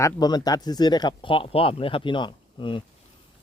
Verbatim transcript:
ตัดบนมันตัดซื้อๆได้ครับเคาะพร้อมเลยครับพี่น้องอืม